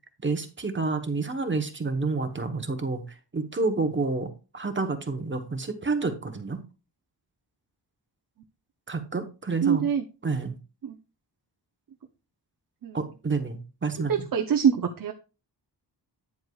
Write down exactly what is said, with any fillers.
레시피가 좀 이상한 레시피가 있는 것 같더라고요. 저도 유튜브 보고 하다가 좀 몇 번 실패한 적 있거든요. 가끔? 그래서 근데 네. 음. 그 그 어 네네. 말씀하세요. 손재주가 있으신 것 같아요.